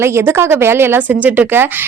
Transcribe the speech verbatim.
எதுக்காக வேலையெல்லாம் செஞ்சுட்டு இருக்க,